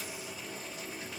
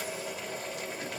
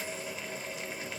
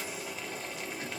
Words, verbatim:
(no speech)